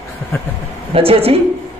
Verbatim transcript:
अच्छी अच्छी